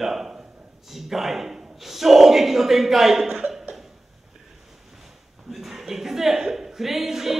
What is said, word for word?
次回衝撃の展開。行くぜクレイジー